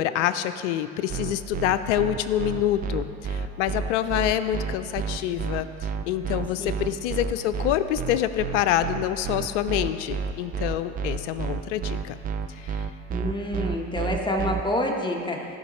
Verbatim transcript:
acha que precisa estudar até o último minuto, mas a prova é muito cansativa, então você Sim. precisa que o seu corpo esteja preparado, não só a sua mente. Então, essa é uma outra dica. Hum, então essa é uma boa dica.